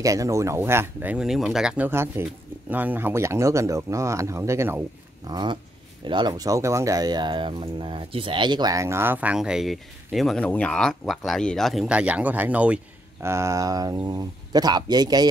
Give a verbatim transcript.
Cây nó nuôi nụ ha, để nếu mà chúng ta gắt nước hết thì nó không có dẫn nước lên được, nó ảnh hưởng tới cái nụ. Đó. Thì đó là một số cái vấn đề mình chia sẻ với các bạn. Nó phân thì nếu mà cái nụ nhỏ hoặc là gì đó thì chúng ta vẫn có thể nuôi uh, kết hợp với cái